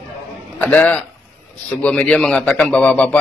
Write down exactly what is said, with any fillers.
Ada sebuah media mengatakan bahwa Bapak